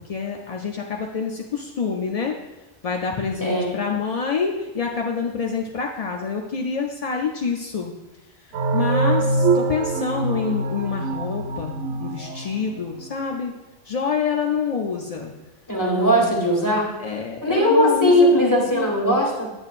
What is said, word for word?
Porque a gente acaba tendo esse costume, né? Vai dar presente é. para a mãe e acaba dando presente para casa. Eu queria sair disso, mas estou pensando em, em uma roupa, um vestido, sabe? Joia ela não usa. Ela não gosta de usar? É, Nenhuma simples assim ela não gosta?